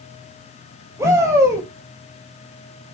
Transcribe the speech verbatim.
Woo!